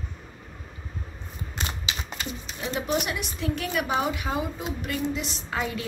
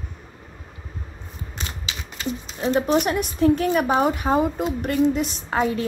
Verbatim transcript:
the person is thinking about how to bring this idea.